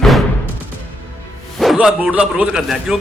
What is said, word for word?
ਉਹਦਾ ਵੋਟ ਦਾ ਵਿਰੋਧ ਕਰਦੇ ਆ ਕਿਉਂ